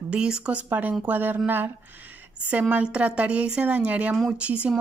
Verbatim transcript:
discos para encuadernar, se maltrataría y se dañaría muchísimo